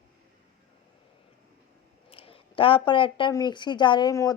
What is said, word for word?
তারপর একটা মিক্সি জারের মধ্যে